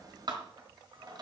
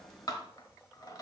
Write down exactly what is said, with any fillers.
(no speech)